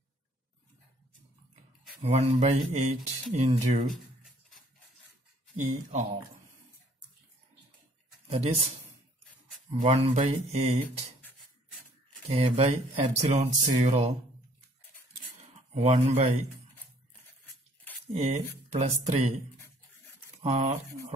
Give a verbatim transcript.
one by eight into E R, that is one by eight K by epsilon zero one by A plus three R